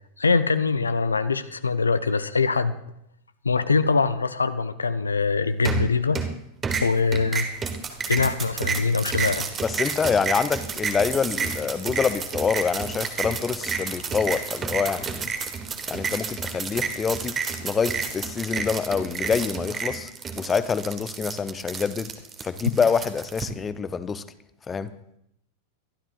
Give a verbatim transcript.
أيًا كان مين يعني أنا ما عنديش أسماء دلوقتي بس أي حد، ومحتاجين طبعًا رأس حربة مكان الجيم ديفا وجناح مساكين أو كده. بس انت يعني عندك اللعيبه البودلة بيتطوروا، يعني انا شايف فران توريس بيتطور، فاللي هو يعني يعني انت ممكن تخليه احتياطي لغايه السيزون ده او اللي جاي ما يخلص، وساعتها ليفاندوسكي مثلا مش هيجدد، فتجيب بقى واحد اساسي غير ليفاندوسكي، فاهم؟